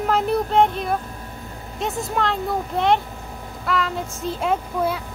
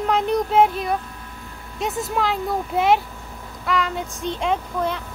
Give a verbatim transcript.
My new bed here. This is my new bed. Um, it's the egg plant.